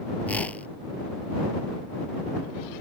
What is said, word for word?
(no speech)